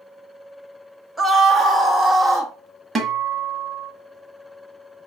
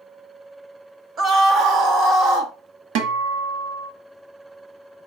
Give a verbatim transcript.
(no speech)